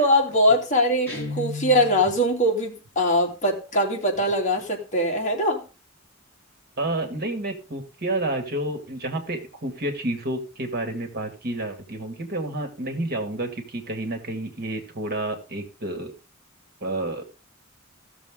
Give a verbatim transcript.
तो आप बहुत सारे खुफिया राजों को भी आ, पत, का भी पता लगा सकते हैं, है ना। अ, नहीं, मैं खुफिया राजों, जहाँ पे खुफिया चीज़ों के बारे में बात की जाती होंगी, मैं वहाँ नहीं जाऊँगा, क्योंकि कहीं न कहीं ये थोड़ा एक अ,